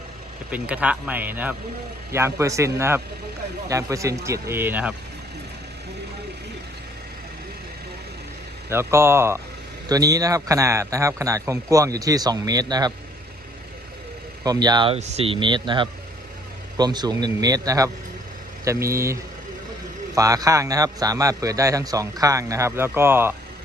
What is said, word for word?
จะเป็นกระทะใหม่นะครับยางเปอร์เซ็นต์นะครับยางเปอร์เซ็นต์เกรด เอ นะครับแล้วก็ตัวนี้นะครับขนาดนะครับขนาดความกว้างอยู่ที่สองเมตรนะครับความยาวสี่เมตรนะครับความสูงหนึ่งเมตรนะครับจะมีฝาข้างนะครับสามารถเปิดได้ทั้งสองข้างนะครับแล้วก็